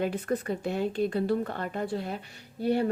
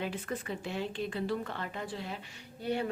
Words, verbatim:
discuss करते हैं कि गंदम का आटा जो है ये है